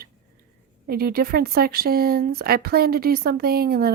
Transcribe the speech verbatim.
I do different sections. I plan to do something and then